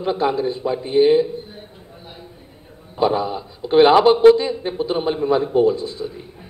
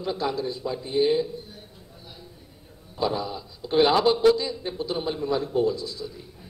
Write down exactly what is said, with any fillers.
కాంగ్రెస్ పార్టీయే పరా. ఒకవేళ ఆపకపోతే రేపు పొద్దున మళ్ళీ మేము అది పోవాల్సి వస్తుంది.